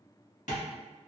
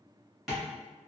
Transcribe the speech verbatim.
(no speech)